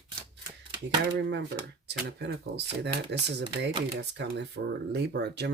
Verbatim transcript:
You got to remember, Ten of Pentacles. See that? This is a baby that's coming for Libra, Gemini.